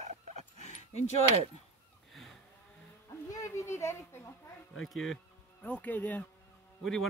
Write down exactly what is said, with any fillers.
Enjoy it. I'm here if you need anything, okay? Thank you. Okay then. What do you want?